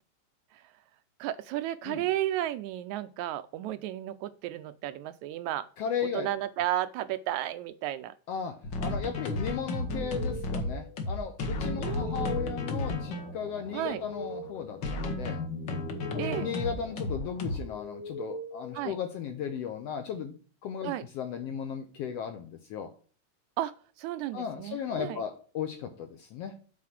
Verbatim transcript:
かそれ、カうん。レー以外になんか思い出に残ってるのってあります？今、カレー以外大人なって、ああ、食べたいみたいな。ああ、あの、やっぱり煮物系ですかね。あの、うちの母親の実家が新はい。潟の方だったんで、ええ。新潟のちょっと独自の、あの、ちょっと、あの、正はい。月に出るような、ちょっと細かくはい。刻んだ煮物系があるんですよ。あ、そうなんですうん、そういね。うのはやっはい。ぱ美味しかったですね。